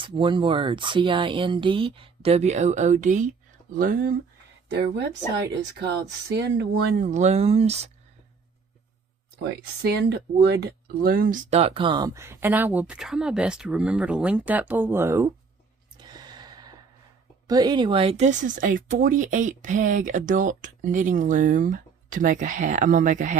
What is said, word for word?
one word, C I N D W O O D, Loom. Their website is called Sendwood Looms. Wait, sendwood looms dot com. And I will try my best to remember to link that below. But anyway, this is a forty-eight peg adult knitting loom to make a hat. I'm going to make a hat.